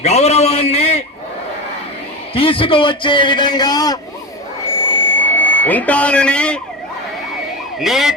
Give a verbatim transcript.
గౌరవాన్ని తీసుకువచ్చే విధంగా ఉంటానని నీ